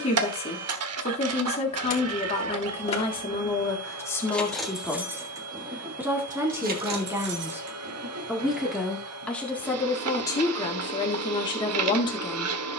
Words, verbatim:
Thank you, Bessie, for thinking so kindly about my looking nice among all the smart people. But I've plenty of grand gowns. A week ago, I should have said they were far too grand for anything I should ever want again.